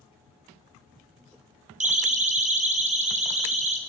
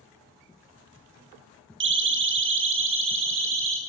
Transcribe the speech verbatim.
(no speech)